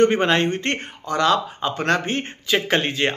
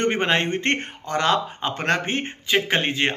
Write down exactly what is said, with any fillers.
भी बनाई हुई थी और आप अपना भी चेक कर लीजिए।